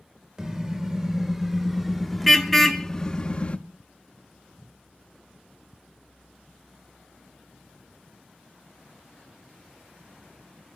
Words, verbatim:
(no speech)